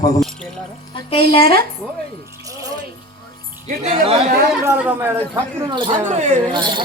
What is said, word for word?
అక్కయ్యలారా